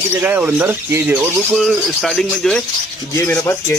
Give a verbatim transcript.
की जगह है और अंदर केज है और बिल्कुल स्टार्टिंग में जो है ये मेरे पास केज